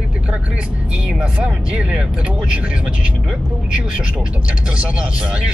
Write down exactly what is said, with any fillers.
Крис. И на самом деле это очень харизматичный дуэт получился. Что уж там. Как персонажи.